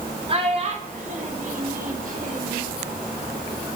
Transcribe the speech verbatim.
I actually need to